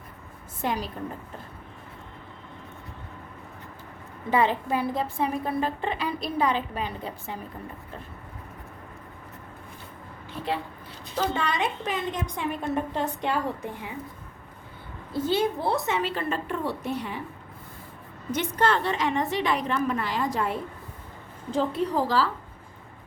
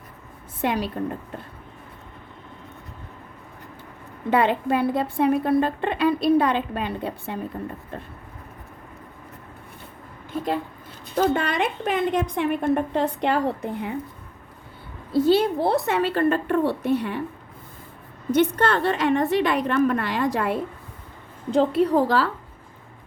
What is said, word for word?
semiconductor. Direct band gap semiconductor and indirect band gap semiconductor. ठीक है, तो direct band gap semiconductors क्या होते हैं? ये वो सेमीकंडक्टर होते हैं जिसका अगर एनर्जी डायग्राम बनाया जाए जो कि होगा